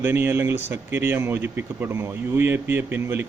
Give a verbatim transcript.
അല്ലെങ്കിൽ സക്കരിയ മോചിപ്പിക്കപ്പെടുമോ? U A P A പിൻവലിക്കും